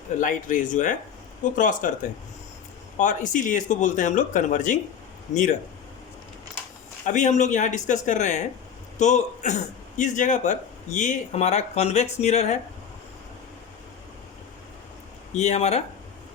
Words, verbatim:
Light rays जो है वो क्रॉस करते हैं, और इसीलिए इसको बोलते हैं हम लोग कन्वर्जिंग मिरर। अभी हम लोग यहाँ डिस्कस कर रहे हैं, तो इस जगह पर ये हमारा कॉन्वेक्स मिरर है, ये हमारा